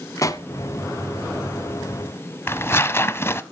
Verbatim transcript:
(no speech)